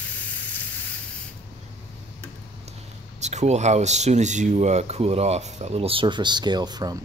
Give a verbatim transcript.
It's cool how as soon as you uh, cool it off, that little surface scale from